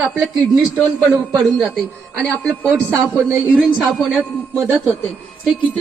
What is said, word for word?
आपलं kidney stone पण पडून जाते आणि आपलं पोट साफ होणे, युरिन साफ होण्यात मदत होते. हे किती